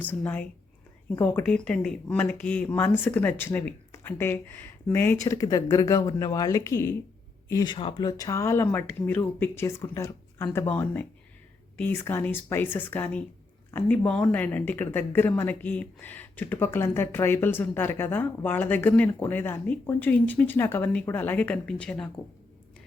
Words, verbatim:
ఉన్నాయి. ఇంకొకటి ఏంటండి, మనకి మనసుకు నచ్చినవి అంటే నేచర్కి దగ్గరగా ఉన్న వాళ్ళకి ఈ షాప్లో చాలా మట్టుకి మీరు పిక్ చేసుకుంటారు. అంత బాగున్నాయి. టీస్ కానీ స్పైసెస్ కానీ అన్నీ బాగున్నాయండి. ఇక్కడ దగ్గర మనకి చుట్టుపక్కలంతా ట్రైబల్స్ ఉంటారు కదా, వాళ్ళ దగ్గర నేను కొనేదాన్ని. కొంచెం ఇంచుమించు నాకు అవన్నీ కూడా అలాగే కనిపించాయి నాకు.